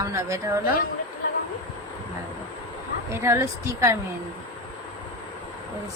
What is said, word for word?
এটা হলো এটা হলো স্টিকার মেহেন্দি।